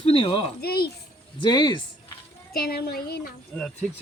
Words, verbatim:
पनि हो जेइस जेइस च्यानलमा यही नाम ठीक छ।